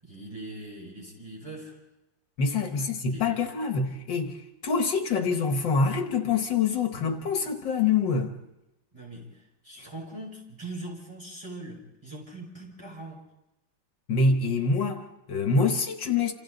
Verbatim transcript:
Il est, il est, il est veuf. Mais ça, mais ça, c'est pas Et grave. Et toi aussi, tu as des enfants. Arrête de penser aux autres, hein. Pense un peu à nous. euh. non mais tu te rends compte, douze enfants seuls, ils ont plus, plus de parents. Mais et moi, euh, moi aussi, tu me laisses